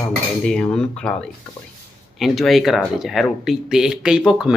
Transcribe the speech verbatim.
ਕਹਿੰਦੇ ਆ ਉਹਨੂੰ ਖਿਲਾ ਦੇ ਇੱਕ ਵਾਰੀ ਇੰਜੋਏ ਕਰਾ ਦੇ ਚਾਹੇ ਰੋਟੀ ਦੇਖ ਕੇ ਹੀ ਭੁੱਖ